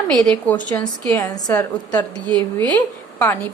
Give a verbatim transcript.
मेरे क्वेश्चंस के आंसर उत्तर दिए हुए पानी